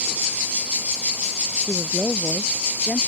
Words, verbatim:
She was low-voiced, gentle.